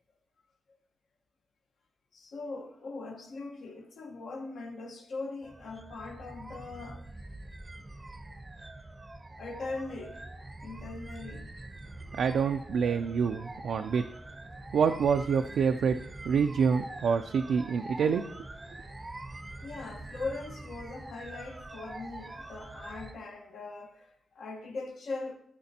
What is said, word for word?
So, oh, absolutely. It's a warm and a story, a part of the eternally, internally. I don't blame you on bit. What was your favorite region or city in Italy? Yeah, Florence was a highlight for me. The art and uh, architecture